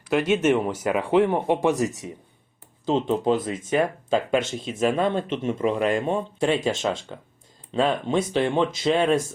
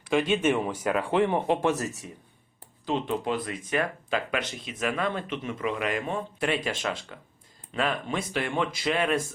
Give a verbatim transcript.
Тоді дивимося, рахуємо опозиції. Тут опозиція. Так, перший хід за нами, тут ми програємо. Третя шашка. На, ми стоїмо через